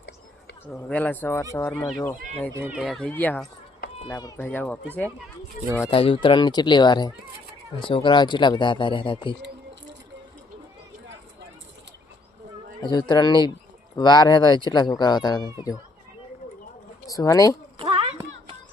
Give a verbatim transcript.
તો વહેલા સવાર સવારમાં જો નહીં ધોઈને તૈયાર થઈ ગયા હા એટલે આપણે પછી જાવ ઓફિસે. જો અત્યારે ઉત્તરાયણની કેટલી વાર છે, છોકરાઓ કેટલા બધા હતા રહેતાથી. હજુ ઉત્તરાયણની વાર હે તો કેટલા છોકરાઓ હતા. જો સુહાની